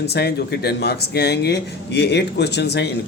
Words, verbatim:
हैं जो कि टेन मार्क्स के आएंगे। ये एट क्वेश्चंस हैं,